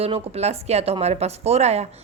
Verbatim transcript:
दोनों को प्लस किया तो हमारे पास फोर आया।